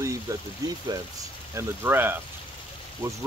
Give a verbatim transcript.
believe that the defense and the draft was